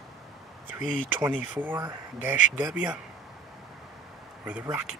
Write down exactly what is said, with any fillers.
three twenty-four W, or the rocket.